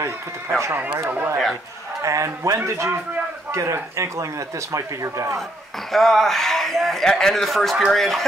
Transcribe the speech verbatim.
You put the pressure on right away. Yeah. And when did you get an inkling that this might be your day? Uh, end of the first period.